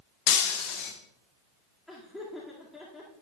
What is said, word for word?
(no speech)